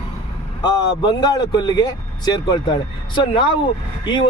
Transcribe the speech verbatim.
Bangala ಕೊಲ್ಲಿಗೆ ಸೇರಿಕೊಳ್ತಾಳೆ. So ನಾವು ಈ